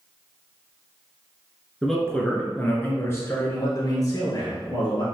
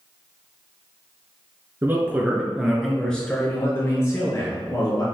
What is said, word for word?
The boat quivered when the anglers started to let the mainsail down, while the